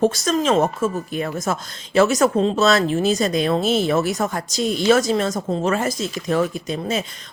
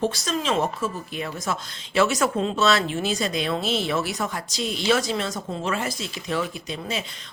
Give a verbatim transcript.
복습용 워크북이에요. 그래서 여기서 공부한 유닛의 내용이 여기서 같이 이어지면서 공부를 할 수 있게 되어 있기 때문에